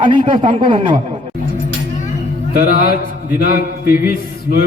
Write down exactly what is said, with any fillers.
आणि इथं सांगतो धन्यवाद. तर आज दिनांक तेवीस नोव्हेंबर